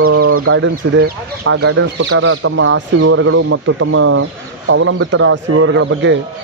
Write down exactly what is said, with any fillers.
Guidance ಇದೆ. ಆ guidance ಪ್ರಕಾರ ತಮ್ಮ ಆಸ್ತಿ ವಿವರಗಳು ಮತ್ತು ತಮ್ಮ ಅವಲಂಬಿತರ ಆಸ್ತಿ ವಿವರಗಳ ಬಗ್ಗೆ